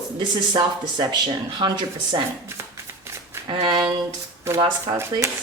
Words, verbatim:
This is self-deception, one hundred percent. And the last card, please.